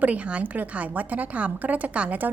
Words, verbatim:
บริหารเครือข่ายวัฒนธรรมข้าราชการและเจ้า